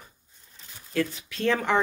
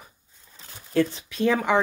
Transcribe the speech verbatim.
It's P M R